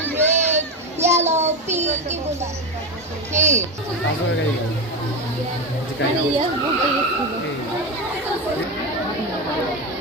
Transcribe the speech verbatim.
Red, yellow, pink, ibu dah. Hey. Apa lagi? Mana ya?